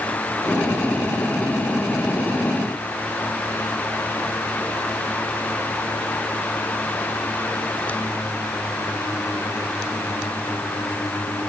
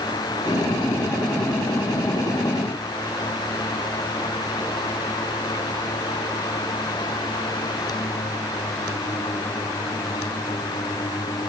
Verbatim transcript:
(no speech)